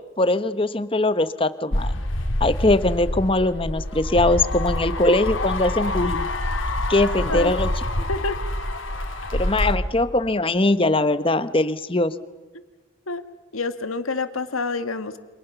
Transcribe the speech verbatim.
por eso yo siempre lo rescato, mae. Hay que defender como a los menospreciados, como en el colegio cuando hacen bullying, hay que defender a los chicos. Pero mae, me quedo con mi vainilla, la verdad, delicioso. ¿Y a usted nunca le ha pasado, digamos,